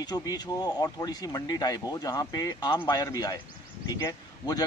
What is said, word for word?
बीचों बीच हो और थोड़ी सी मंडी टाइप हो जहाँ पे आम बायर भी आए, ठीक है। वो जगह